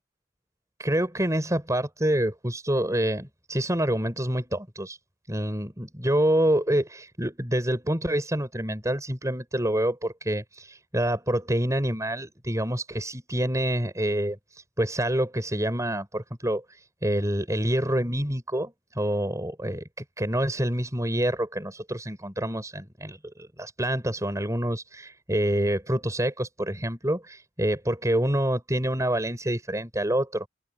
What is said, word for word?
Creo que en esa parte justo eh, sí son argumentos muy tontos. Mm, Yo eh, l- desde el punto de vista nutrimental simplemente lo veo porque la proteína animal, digamos que sí tiene eh, pues algo que se llama, por ejemplo, el, el hierro hemínico o eh, que, que no es el mismo hierro que nosotros encontramos en, en las plantas o en algunos eh, frutos secos, por ejemplo, eh, porque uno tiene una valencia diferente al otro.